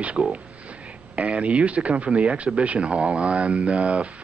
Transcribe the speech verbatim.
school. And he used to come from the exhibition hall on uh,